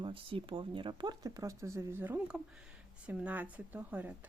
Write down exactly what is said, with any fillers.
Всі повні рапорти просто за візерунком сімнадцятого рядка.